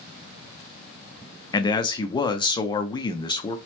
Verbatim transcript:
And as he was, so are we in this world.